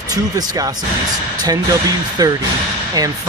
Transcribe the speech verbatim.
two viscosities, ten W thirty and